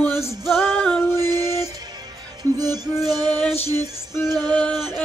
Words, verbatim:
was born with the precious blood.